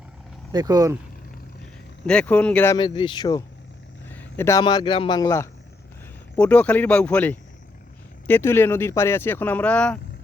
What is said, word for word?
দেখুন দেখুন গ্রামের দৃশ্য। এটা আমার গ্রাম বাংলা, পটুয়াখালীর বাউফলে তেঁতুলিয়া নদীর পাড়ে আছি এখন আমরা।